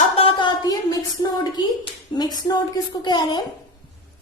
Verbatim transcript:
अब बात आती है मिक्स नोड की। मिक्स नोड किसको कह रहे हैं?